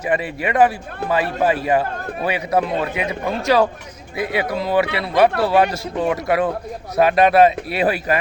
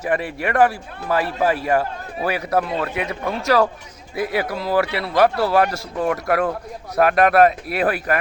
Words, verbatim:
ਚਾਰੇ ਜਿਹੜਾ ਵੀ ਮਾਈ ਭਾਈ ਆ ਉਹ ਇੱਕ ਤਾਂ ਮੋਰਚੇ 'ਚ ਪਹੁੰਚੋ ਤੇ ਇੱਕ ਮੋਰਚੇ ਨੂੰ ਵੱਧ ਤੋਂ ਵੱਧ ਸਪੋਰਟ ਕਰੋ। ਸਾਡਾ ਤਾਂ ਇਹੋ ਹੀ